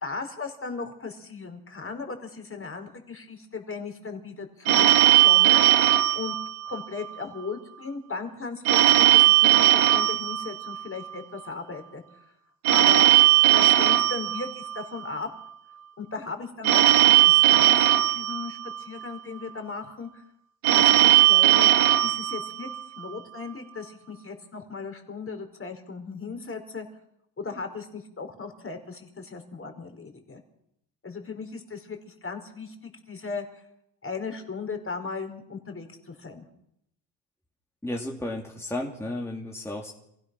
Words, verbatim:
das, was dann noch passieren kann, aber das ist eine andere Geschichte, wenn ich dann wieder zurückkomme und komplett erholt bin, dann kann es passieren, dass ich mich eine Stunde hinsetze und vielleicht etwas arbeite. Aber das hängt dann wirklich davon ab, und da habe ich dann auch gesagt, diesen Spaziergang, den wir da machen, dass ich entscheide, ist es jetzt wirklich notwendig, dass ich mich jetzt noch mal eine Stunde oder zwei Stunden hinsetze, oder hat es nicht doch noch Zeit, dass ich das erst morgen erledige? Also für mich ist es wirklich ganz wichtig, diese eine Stunde da mal unterwegs zu sein. Ja, super interessant, ne, wenn du das auch